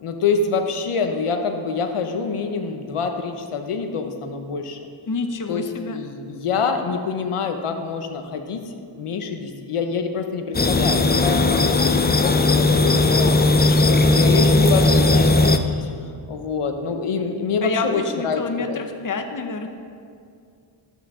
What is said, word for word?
Ну, то есть вообще, ну, я как бы, я хожу минимум два-три часа в день, и то в основном больше. То Ничего есть себе. я не понимаю, как можно ходить меньше десяти. Я, я не- просто не представляю. Мне кажется, это невозможно. Вот. Ну, и мне А вообще я очень обычно нравится. километров пять, наверное.